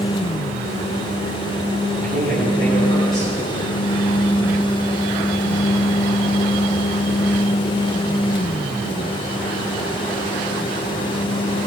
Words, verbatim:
I think I can play the chorus.